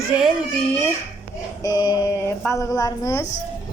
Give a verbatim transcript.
Güzel bir e, balıklarımız.